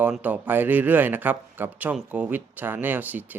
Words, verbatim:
ตอนต่อไปเรื่อยๆนะครับกับช่องโกวิท Channel สี่สิบเจ็ด